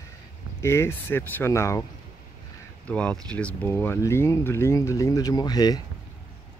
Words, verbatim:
excepcional do Alto de Lisboa. Lindo, lindo, lindo de morrer.